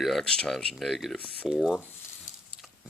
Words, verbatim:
x times negative four